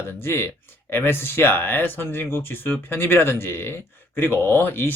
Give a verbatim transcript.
엠에스시아이 선진국 지수 편입이라든지, 그리고 이